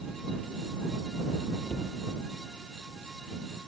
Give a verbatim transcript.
(no speech)